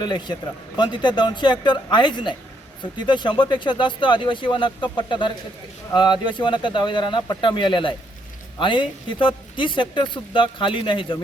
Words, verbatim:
क्षेत्र, पण तिथे दोनशे हेक्टर आहेच नाही. सो तिथं शंभरपेक्षा जास्त आदिवासी वन हक्क पट्टाधारक आदिवासी वन हक्क दावेदारांना पट्टा मिळालेला आहे आणि तिथं तीस हेक्टरसुद्धा खाली नाही जमीन.